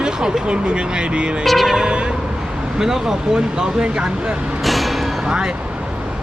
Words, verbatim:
จะขอบคุณมึงยังไงดีอะไรเงี้ยไม่ต้องขอบคุณเราเพื่อนกันเพื่อนไป